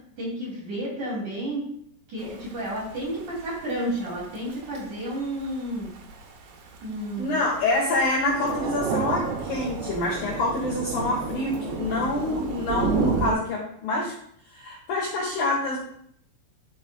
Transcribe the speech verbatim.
tem que ver também que, tipo, ela tem que passar prancha, ela tem que fazer um... um... Não, essa é na cauterização a quente, mas tem a cauterização a frio, que não, não no caso que é mais... Para as cacheadas